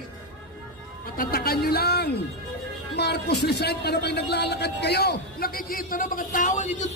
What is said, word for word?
Patatakan nyo lang. Marcos resign para pag naglalakad kayo. Nakikita na mga tao ang inyong